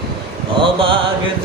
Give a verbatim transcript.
অবাক